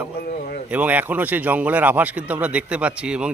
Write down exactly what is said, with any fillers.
এবং এখনও সেই জঙ্গলের আভাস কিন্তু আমরা দেখতে পাচ্ছি এবং